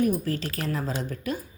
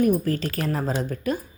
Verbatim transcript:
ನೀವು ಪೀಠಕ್ಕೆ ಅನ್ನ ಬರೋದು ಬಿಟ್ಟು